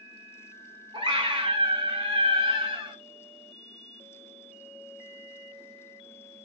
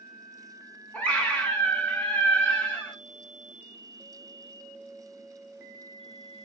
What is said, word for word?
(no speech)